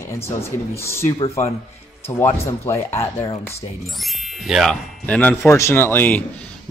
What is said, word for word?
and so it's going to be super fun to watch them play at their own stadium. Yeah, and unfortunately,